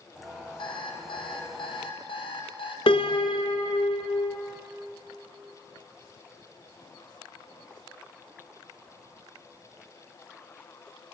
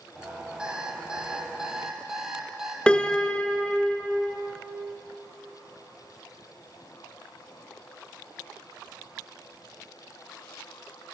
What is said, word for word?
(no speech)